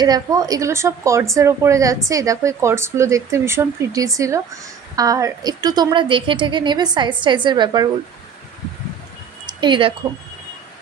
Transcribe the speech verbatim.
এই দেখো এগুলো সব কর্ডসের ওপরে যাচ্ছে। এই দেখো এই কর্ডসগুলো দেখতে ভীষণ প্রিটি ছিল। আর একটু তোমরা দেখে টেকে নেবে সাইজ টাইজের ব্যাপারগুলো। এই দেখো